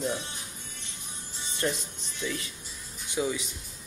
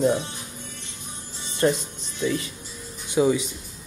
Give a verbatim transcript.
the stress stage, so it's